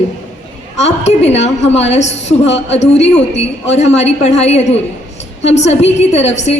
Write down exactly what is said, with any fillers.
आपके बिना हमारा सुबह अधूरी होती और हमारी पढ़ाई अधूरी। हम सभी की तरफ से